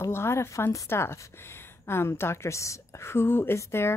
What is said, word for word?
a lot of fun stuff. Um, Doctor Who is there.